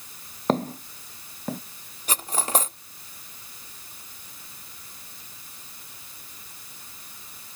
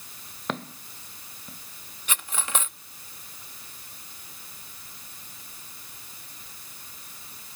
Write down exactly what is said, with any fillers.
(no speech)